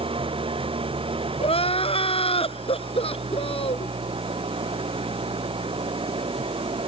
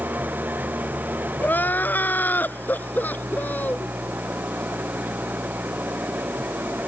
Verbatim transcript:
(no speech)